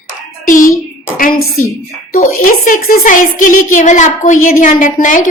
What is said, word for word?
T and सी। तो इस exercise के लिए केवल आपको ये ध्यान रखना है,